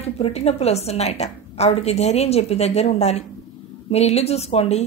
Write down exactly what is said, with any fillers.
పురిటి నొప్పులు వస్తున్నాయట. ఆవిడికి ధైర్యం చెప్పి దగ్గర ఉండాలి. మీరు ఇల్లు చూసుకోండి,